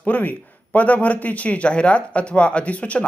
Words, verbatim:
पूर्वी पदभरतीची जाहिरात अथवा अधिसूचना